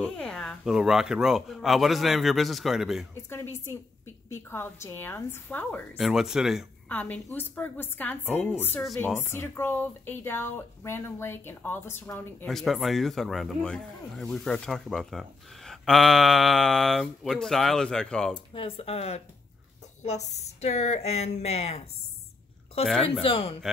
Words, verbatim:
Yeah. Little rock and roll. Little rock uh, what is the name of your business going to be? It's going to be be called Jan's Flowers. In what city? Um, in Oostburg, Wisconsin, oh, serving Cedar Grove, Adel, Random Lake, and all the surrounding areas. I spent my youth on Random Lake. Right. We forgot to talk about that. Uh, what You're style is that called? That's uh, cluster and mass. Cluster and, and zone.